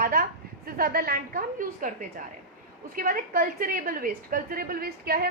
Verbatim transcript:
ज़्यादा से ज़्यादा लैंड का हम यूज़ करते जा रहे हैं। उसके बाद है कल्चरेबल वेस्ट। कल्चरेबल वेस्ट क्या है?